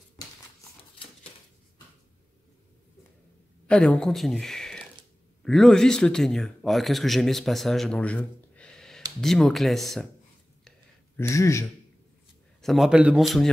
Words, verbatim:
Allez, on continue. Lovis le Teigneux. Oh, qu'est-ce que j'aimais ce passage dans le jeu. Dimoclès. Juge. Ça me rappelle de bons souvenirs.